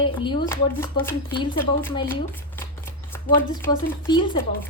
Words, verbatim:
Leos, what this person feels about my Leo. What this person feels about